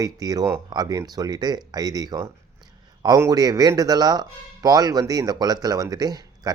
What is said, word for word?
தீரும் அப்படின்னு சொல்லிட்டு ஐதீகம். அவங்களுடைய வேண்டுதலாக பால் வந்து இந்த குளத்தில் வந்துட்டு